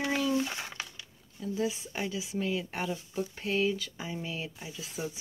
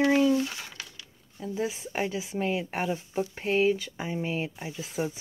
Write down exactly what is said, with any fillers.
And this I just made out of book page. I made, I just sewed